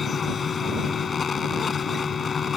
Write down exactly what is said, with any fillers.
(no speech)